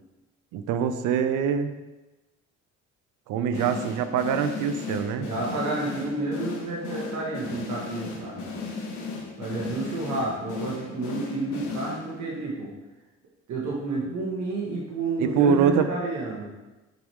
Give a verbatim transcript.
Então você come já assim, já para garantir o seu, né? Já para garantir o meu vegetariano, que está aqui no carro. Por exemplo, no churrasco, eu gosto de comer um quilo de carne porque, tipo, eu estou comendo por mim e por um e por outra vegetariano.